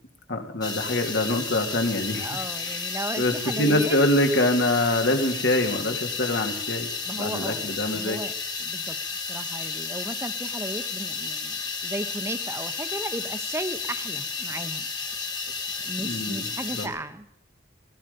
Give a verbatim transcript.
آه، لأ ده حاجة ده نقطة تانية دي. آه، يعني لو بس في في ناس حلويات تقول لِك أنا لازم شاي، ما أقدرش أستغنى عن الشاي ما بعد هو آه، الأكل ده يعني مزاج. هو بالضبط بصراحة يعني لو مثلًا في حلويات بن يعني زي كنافة أو حاجة لأ، يبقى الشاي أحلى معاها، مش مش إمم، حاجة بالضبط. ساقعة.